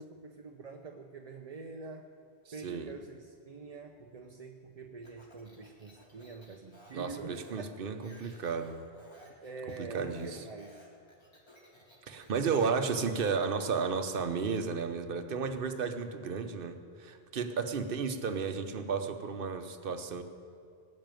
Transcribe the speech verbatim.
eu prefiro branca porque vermelha. Peixe Sim. eu quero sem espinha, porque eu não sei porque peixe a gente come peixe com espinha, não faz sentido. Nossa, peixe com espinha é complicado. É complicadíssimo. É Mas eu acho assim que a nossa, a nossa mesa, né, a mesa brasileira, tem uma diversidade muito grande, né? Porque assim, tem isso também, a gente não passou por uma situação